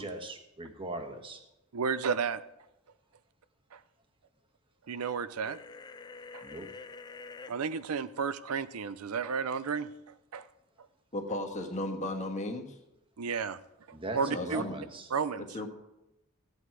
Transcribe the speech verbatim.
just regardless. Where's that at? Do you know where it's at? Nope. I think it's in First Corinthians. Is that right, Andre? What Paul says, no, by no means? Yeah. That's or Romans. Romans. That's a,